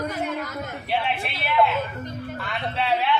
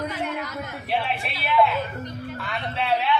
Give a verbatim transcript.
எதை செய்ய அந்த